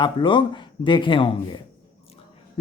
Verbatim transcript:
आप लोग देखे होंगे।